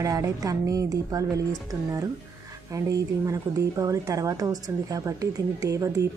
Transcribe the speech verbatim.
Daddy అయితే అన్ని దీపాలు వెలిగిస్తున్నారు. అండ్ ఇది మనకు దీపావళి తర్వాత వస్తుంది కాబట్టి దీన్ని దేవ దీప